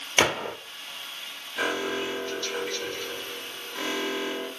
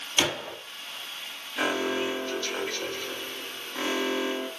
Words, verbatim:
(no speech)